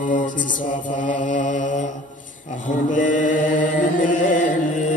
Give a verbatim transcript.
Tisava, Ahombe,